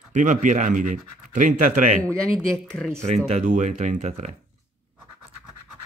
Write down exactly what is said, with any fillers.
Prima piramide, trentatré. Uh, gli anni di Cristo. trentadue, trentatré.